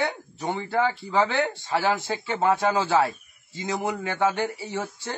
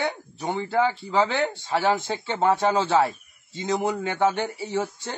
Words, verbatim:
জমিটা কিভাবে শাহজাহান শেখকে বাঁচানো যায়, তৃণমূল নেতাদের এই হচ্ছে